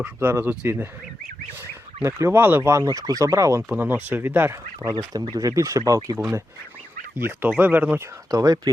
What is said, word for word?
Щоб зараз оці не, не клювали, ванночку забрав, вон понаносив відер. Правда, з тим буде вже більше бавки, бо вони їх то вивернуть, то вип'ють.